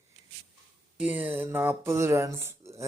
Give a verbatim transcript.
നാൽപ്പത് റൺസ്